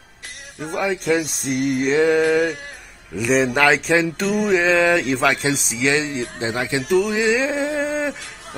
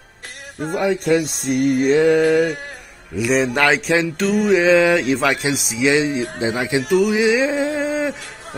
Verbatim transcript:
If I can see it, then I can do it. If I can see it, then I can do it.